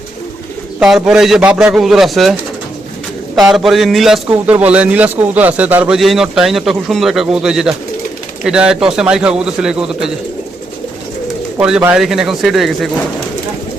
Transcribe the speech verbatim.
তারপরে এই যে বাবরা কবুতর আছে, তারপরে যে নীলাজ কবুতর বলে, নীলাজ কবুতর আছে। তারপরে যে এই নটটা, এই নটটা খুব সুন্দর একটা কবুতর, যেটা এটা টসে মাইর খাওয়া কবুতর ছিল এই কবুতরটা। যে পরে যে ভাইয়ের এখানে এখন সেট হয়ে গেছে এই কবুতরটা।